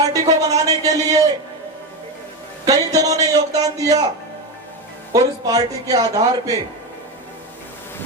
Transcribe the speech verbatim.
party को बनाने के लिए कई जनों ने योगदान दिया और इस पार्टी के आधार पे